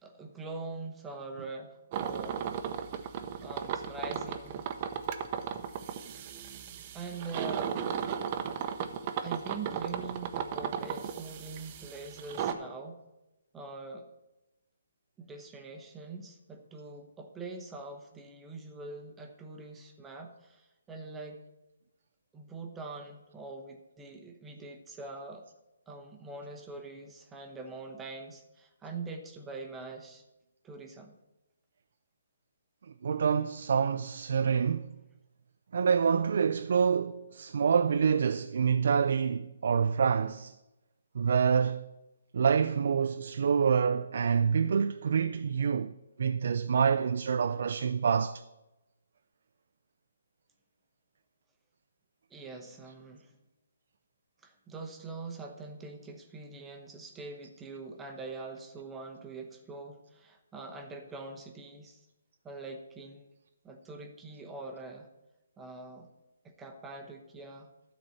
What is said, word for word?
uh, glooms are uh, uh, mesmerizing, and uh, I've been dreaming about exploring places now, uh, destinations uh, to a place of the usual uh, tourist map, uh, like Bhutan, or with the with its uh, um, monasteries and the mountains, untouched by mass tourism. Bhutan sounds serene, and I want to explore small villages in Italy or France where life moves slower and people greet you with a smile instead of rushing past. Yes, um, those slow, authentic experiences stay with you, and I also want to explore uh, underground cities uh, like in uh, Turkey or uh, uh, Cappadocia,